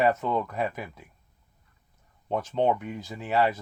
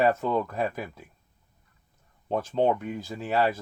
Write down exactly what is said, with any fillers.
half full, half empty. Once more, beauties in the eyes of